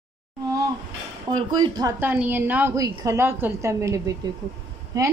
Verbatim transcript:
हाँ, और कोई उठाता नहीं है, ना कोई खला करता मेरे बेटे को।